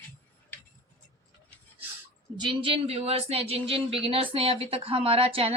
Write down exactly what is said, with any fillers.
जिन जिन viewers ने जिन जिन beginners ने अभी तक हमारा चैनल